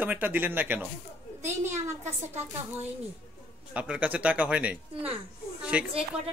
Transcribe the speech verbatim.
উত্তমেরটা দিলেন না কেন? দেইনি, আমার কাছে টাকা হয়নি। আপনার কাছে টাকা হয় নাই? না, যে কটা